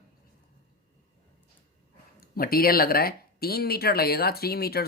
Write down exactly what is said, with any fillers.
material लग रहा है तीन मीटर लगेगा, थ्री मीटर